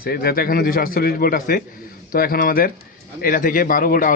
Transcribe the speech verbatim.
যেহেতু এখানে দুশো আটচল্লিশ ভোল্ট আছে, তো এখন আমাদের এটা থেকে বারো ভোল্ট